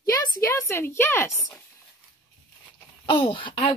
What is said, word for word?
Yes, yes, and yes. Oh, I